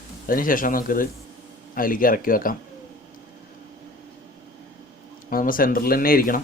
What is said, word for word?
അതിനുശേഷം നമുക്കിത് അതിലേക്ക് ഇറക്കി വെക്കാം. നമ്മൾ സെൻറ്ററിൽ തന്നെ ഇരിക്കണം.